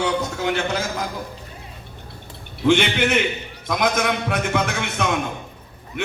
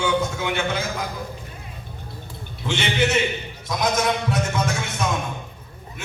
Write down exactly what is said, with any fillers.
పథకం అని చెప్పలే కదా మాకు. నువ్వు చెప్పింది సమాచారం ప్రతి పథకం ఇస్తామన్నావు.